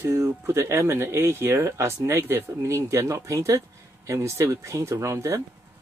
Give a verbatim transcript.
to put the M and the A here as negative, meaning they're not painted, and instead we paint around them.